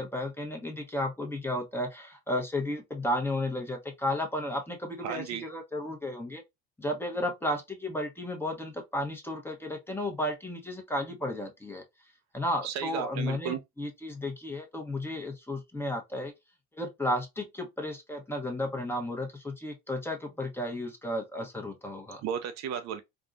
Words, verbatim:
कर पाएगा। कहीं न कहीं देखिए आपको भी क्या होता है अ, शरीर पे दाने होने लग जाते हैं, कालापन आपने कभी-कभी हाँ ऐसी जी। जगह ज़रूर गए होंगे, जहाँ पे अगर आप प्लास्टिक की बाल्टी में बहुत दिन तक पानी स्टोर करके रखते हैं ना, वो बाल्टी नीचे से काली पड़ जाती है। है ना? सही कहा तो आपने मैंने बिल्कुल। ये चीज़ देखी है, तो मुझे सोच में आता है कि अगर प्लास्टिक के ऊपर इसका इतना गंदा परिणाम हो रहा है, तो सोचिए त्वचा के ऊपर क्या ही उसका असर होता होगा। बहुत अच्छी बात बोली।